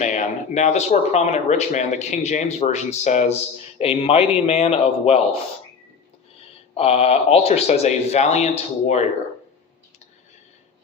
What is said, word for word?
man. Now, this word prominent rich man, the King James Version says a mighty man of wealth. Uh, Alter says a valiant warrior.